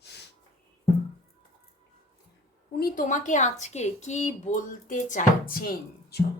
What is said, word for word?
উনি তোমাকে আজকে কি বলতে চাইছেন? চলো